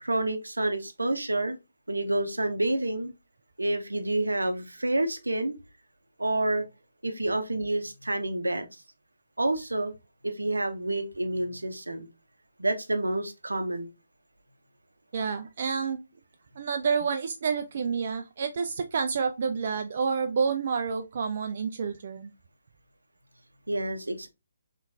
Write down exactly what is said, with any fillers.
chronic sun exposure when you go sunbathing, if you do have fair skin, or if you often use tanning beds. Also, if you have weak immune system. That's the most common. Yeah, and another one is the leukemia. It is the cancer of the blood or bone marrow common in children. Yes,